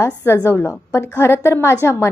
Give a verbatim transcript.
सजवलं, पण खरं तर माझ्या